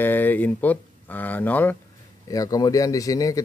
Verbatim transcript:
input uh, nol ya. Kemudian di sini kita